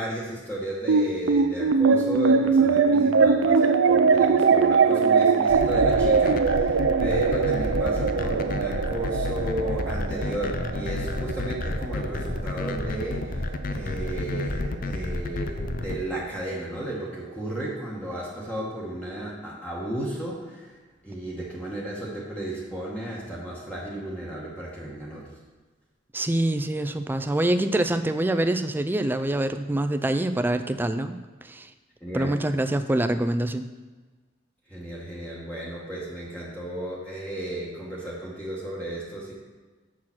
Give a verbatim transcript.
varias historias de, de acoso. El personaje principal pasa por un acoso muy explícito de la chica, pero también pasa por un acoso anterior, y es justamente como el resultado de, eh, de, de la cadena, ¿no? De lo que ocurre cuando has pasado por un abuso y de qué manera eso te predispone a estar más frágil y vulnerable para que vengan otros. Sí, sí, eso pasa. Oye, qué interesante. Voy a ver esa serie, la voy a ver más detalle para ver qué tal, ¿no? Genial. Pero muchas gracias por la recomendación. Genial, genial. Bueno, pues me encantó eh, conversar contigo sobre esto. Sí.